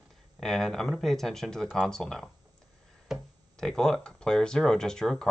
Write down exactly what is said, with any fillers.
And I'm going to pay attention to the console now. Take a look. Player zero just drew a card.